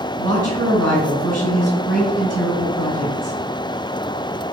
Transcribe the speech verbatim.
Watch her arrival, for she has great and terrible projects.